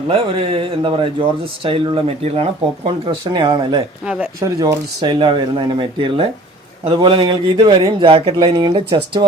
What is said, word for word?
ഒരു എന്താ പറയാ ജോർജ് സ്റ്റൈലിലുള്ള മെറ്റീരിയലാണ്. പോപ്കോൺ ക്രഷ് തന്നെയാണ് അല്ലേ? പക്ഷെ ഒരു ജോർജ് സ്റ്റൈലിലാണ് വരുന്നത് അതിന്റെ മെറ്റീരിയൽ. അതുപോലെ നിങ്ങൾക്ക് ഇതുവരെയും ജാക്കറ്റ് ലൈനിങ്ങിന്റെ ചെസ്റ്റ്